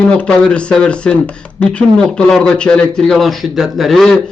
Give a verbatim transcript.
nokta verirse versin bütün noktalardaki elektrik alan şiddetleri